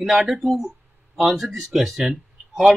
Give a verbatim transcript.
In order to answer this question,